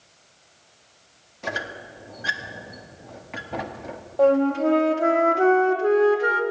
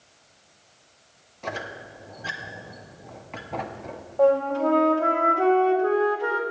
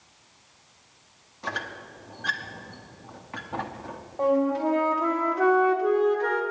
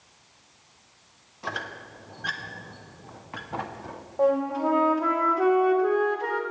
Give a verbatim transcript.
(no speech)